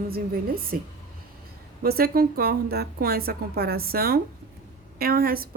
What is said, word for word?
vamos envelhecer. Você concorda com essa comparação? É uma resposta